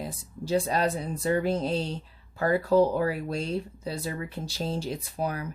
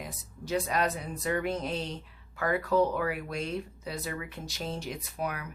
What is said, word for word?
Just as in observing a particle or a wave, the observer can change its form.